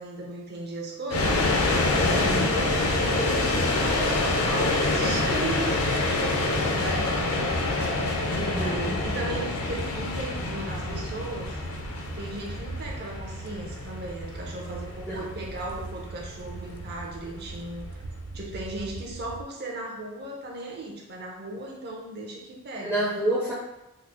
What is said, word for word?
Ainda não entendi as coisas. E e também esse esse tempo nas pessoas, tem gente que não tem aquela consciência também, né, do cachorro fazer cocô e pegar o cocô do cachorro, limpar direitinho. Tipo, tem gente que só por ser na rua tá nem aí, tipo, é na rua, então deixa que pega. Na rua fa